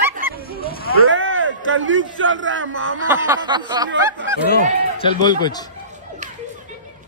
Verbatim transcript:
कलयुग चल रहा है मामा। चल बोल कुछ।